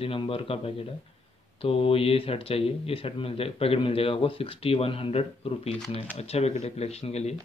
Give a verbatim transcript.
Number का packet है, तो ये सेट चाहिए। ये सेट मिल जाए पैकेट मिल जाएगा आपको सिक्सटी वन हंड्रेड रुपीज़ में। अच्छा पैकेट है कलेक्शन के लिए।